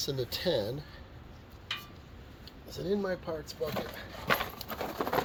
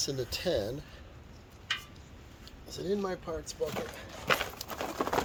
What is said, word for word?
into ten. Is it in my parts bucket?